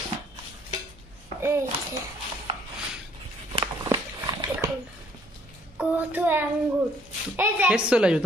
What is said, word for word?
এই যে দেখুন কত আঙ্গুর। এই যে